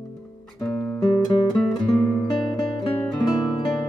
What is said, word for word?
(no speech)